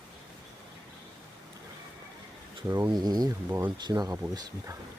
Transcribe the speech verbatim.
조용히 한번 지나가 보겠습니다.